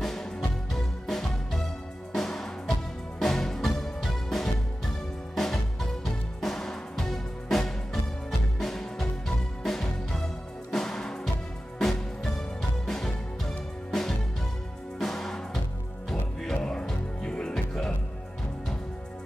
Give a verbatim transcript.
What we are, you will become.